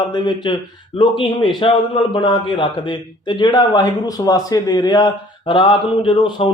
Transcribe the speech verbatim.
ਦੇ ਵਿੱਚ ਲੋਕੀ ਹਮੇਸ਼ਾ ਉਹਦੇ ਨਾਲ ਬਣਾ ਕੇ ਰੱਖਦੇ। ਤੇ ਜਿਹੜਾ ਵਾਹਿਗੁਰੂ ਸਵਾਸੇ ਦੇ ਰਿਹਾ ਰਾਤ ਨੂੰ ਜਦੋਂ ਸੌਂ